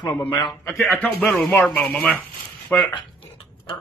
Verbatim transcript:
on my mouth. I can't, I talk better with Martin on my mouth. But